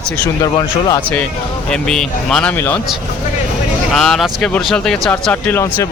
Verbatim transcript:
আছে সুন্দরবন ষোলো, আছে এমবি মানামি লঞ্চ। আর আজকে বরিশাল থেকে চার চারটি লঞ্চে